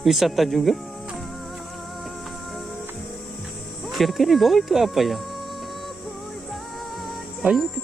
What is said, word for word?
wisata juga. Kira-kira di bawah itu apa ya? Ayo kita